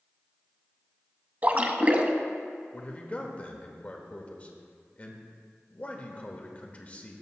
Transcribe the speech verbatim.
What have you got then? Inquired Porthos. And why do you call it a country seat?